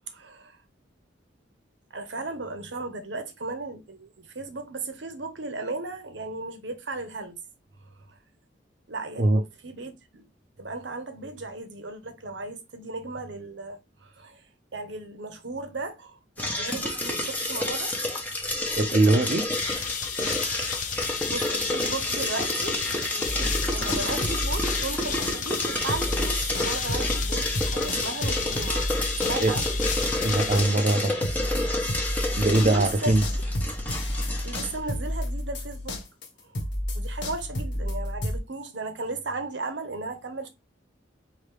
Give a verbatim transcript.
انا فعلا ببقى مش فاهمه ده دلوقتي كمان ال- ال- الفيسبوك، بس الفيسبوك للامانه يعني مش بيدفع للهلس. لا يعني مم. في بيج، تبقى انت عندك بيج عادي يقول لك لو عايز تدي نجمه لل يعني المشهور ده بياخدوا فلوس. شفت الموضوع ده؟ اللي هو ايه؟ بص الفيسبوك دلوقتي لما بنزل بوست ممكن تديك تدفع لي فلوس ان انا بنزل بوست اسمها نجمه. سمعت ايه؟ عنها؟ لا، اول مره اعرف. ده ايه ده؟ لسه عارفين؟ لسه منزلها جديده الفيسبوك، ودي حاجه وحشه جدا يعني ما عجبتنيش. ده انا كان لسه عندي امل ان انا اكمل